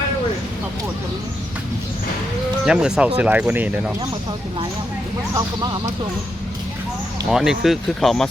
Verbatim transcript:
ย่ำมือเศร้าสิหลายกว่านี้เด้อเนาะย่ำมือเศร้าสิหลายย่ำมือเศร้าก็มาเอามาส่งอ๋อนี่คือคือเขามา